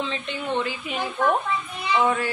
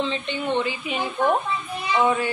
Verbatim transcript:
meeting हो रही थी इनको और